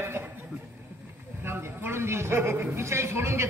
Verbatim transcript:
जाऊ दे, सोडून दे विषय सोडून घे.